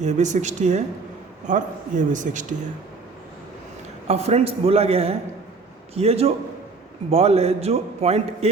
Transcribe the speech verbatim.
ये भी सिक्सटी है और ये भी सिक्सटी है। अब फ्रेंड्स बोला गया है कि ये जो बॉल है जो पॉइंट ए